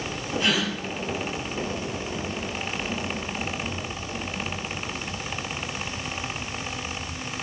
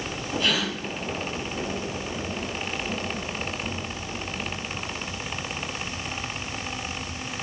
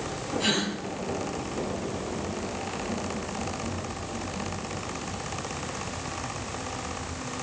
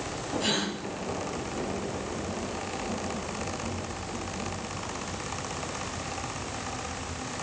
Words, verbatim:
(no speech)